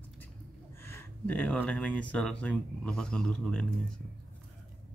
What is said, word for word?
Dia oleh ngisor sing lepas kondur kalian ngisor.